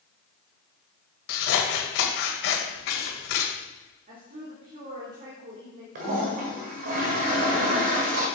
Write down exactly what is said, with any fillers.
As through the pure and tranquil evening